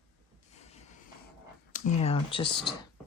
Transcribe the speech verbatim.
Yeah, just